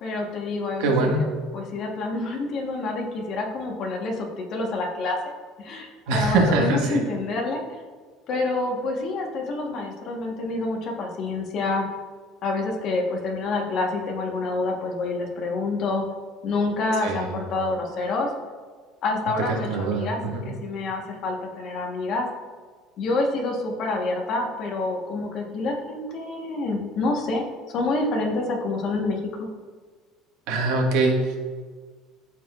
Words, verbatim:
Pero te digo, hay Qué veces bueno. que, pues sí, de plano no entiendo nada y quisiera como ponerle subtítulos a la clase para más o menos entenderle, pero, pues sí, hasta eso los maestros me han tenido mucha paciencia. A veces que, pues, termino la clase y tengo alguna duda, pues voy y les pregunto. Nunca se han Sí, portado groseros. Hasta te ahora no he quedas con la hecho duda. amigas, que Ujú. sí me hace falta tener amigas. Yo he sido superabierta, pero como que aquí la gente, no sé, son muy diferentes a como son en México. Ah, okey.